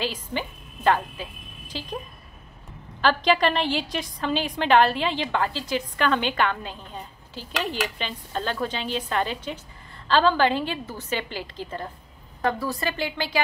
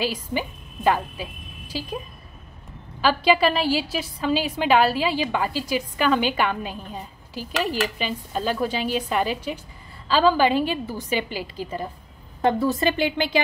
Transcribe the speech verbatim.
इसमें डालते हैं। ठीक है, अब क्या करना है, ये चिट्स हमने इसमें डाल दिया, ये बाकी चिट्स का हमें काम नहीं है। ठीक है, ये फ्रेंड्स अलग हो जाएंगे ये सारे चिट्स। अब हम बढ़ेंगे दूसरे प्लेट की तरफ। अब दूसरे प्लेट में क्या